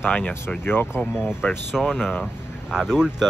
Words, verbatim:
montaña. So, yo como persona adulta